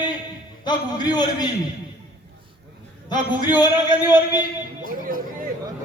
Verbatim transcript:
तो घुगरी वरवी तो घुगरी वर के नहीं वरवी